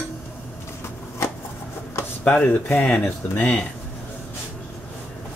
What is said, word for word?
Spotty the Pan is the man.